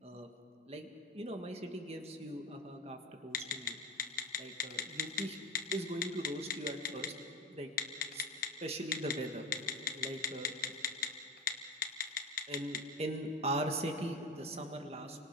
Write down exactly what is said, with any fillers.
Uh, like, you know, my city gives you a hug after roasting you. Like, uh, U P is going to roast you at first, like, especially the weather. Like, uh, in in our city, the summer lasts